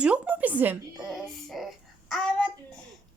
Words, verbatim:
Yok mu bizim? Evet.